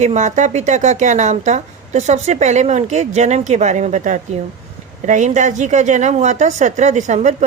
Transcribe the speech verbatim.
कि माता पिता का क्या नाम था, तो सबसे पहले मैं उनके जन्म के बारे में बताती हूँ। रहीमदास जी का जन्म हुआ था सत्रह दिसंबर